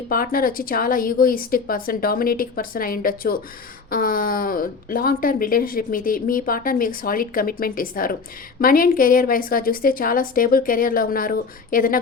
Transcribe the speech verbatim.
Partner వచ్చి చాలా egoistic person, dominating person అయి ఉండొచ్చు. లాంగ్ టర్మ్ రిలేషన్షిప్ మీది. మీ పార్ట్నర్ మీకు సాలిడ్ కమిట్మెంట్ ఇస్తారు. మనీ అండ్ కెరియర్ వైస్గా చూస్తే చాలా స్టేబుల్ కెరియర్లో ఉన్నారు. ఏదైనా